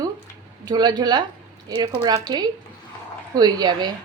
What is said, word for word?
ঝোলা ঝোলা এরকম রাখলেই হয়ে যাবে।